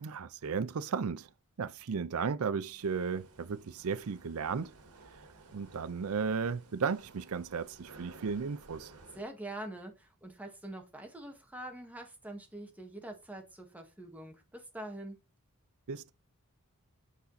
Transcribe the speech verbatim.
Ah, sehr interessant. Ja, vielen Dank. Da habe ich, äh, ja wirklich sehr viel gelernt und dann, äh, bedanke ich mich ganz herzlich für die vielen Infos. Sehr gerne. Und falls du noch weitere Fragen hast, dann stehe ich dir jederzeit zur Verfügung. Bis dahin. Bis